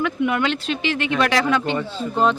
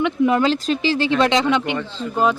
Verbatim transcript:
আমরা normally three piece দেখি, but এখন আপনি গজ